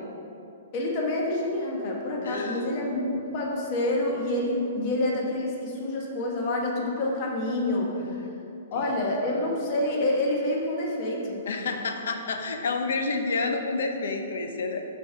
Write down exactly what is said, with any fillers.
Ele também é virginiano, cara, por acaso, mas ele é muito bagunceiro e ele e ele é daqueles que suja as coisas, larga tudo pelo caminho. Olha, eu não sei, e ele veio com defeito. É um virginiano com defeito esse, né?